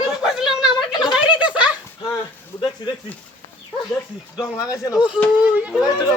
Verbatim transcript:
বুঝলাম না আমার কেন বাইরে দিতেছ হ্যাঁ দেখছি দেখছি দেখছি ডং লাগাইছে না